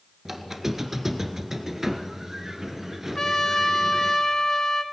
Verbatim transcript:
(no speech)